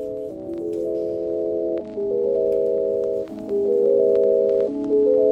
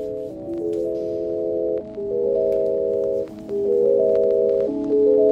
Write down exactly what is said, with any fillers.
(no speech)